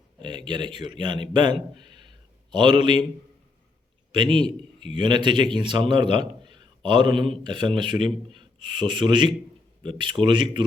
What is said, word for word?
e, gerekiyor. Yani ben Ağrılıyım. Beni yönetecek insanlar da Ağrı'nın efendime söyleyeyim sosyolojik ve psikolojik durum